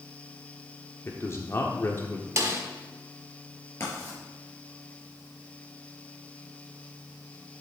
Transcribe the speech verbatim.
It does not resonate.